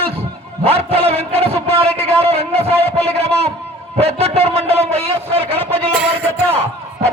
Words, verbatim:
వార్తల వెంకట సుబ్బారెడ్డి గారు రంగసాయపల్లి గ్రామం, ప్రొద్దుటూరు మండలం, వైఎస్ఆర్ కడప జిల్లా వారి జత